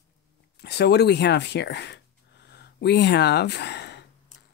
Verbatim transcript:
So what do we have here? We have